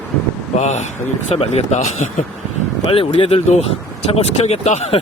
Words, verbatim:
와, 이렇게 살면 안 되겠다. 빨리 우리 애들도 창업시켜야겠다.